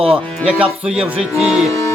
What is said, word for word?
яка псує в житті.